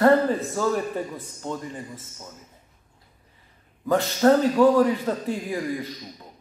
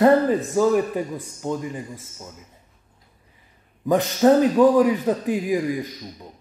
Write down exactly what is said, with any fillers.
šta me zovete gospodine, gospodine? Ma šta mi govoriš da ti vjeruješ u Boga?